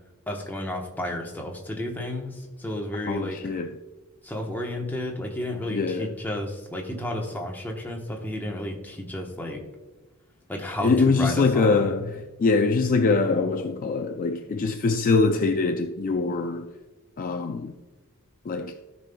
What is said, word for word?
us going off by ourselves to do things. So it was very Oh like shit. self-oriented. Like he didn't really Yeah. teach us like he taught us song structure and stuff, but he didn't really teach us like like how It, it to was write just a like song. a yeah, it was just like a whatchamacallit, like it just facilitated your um like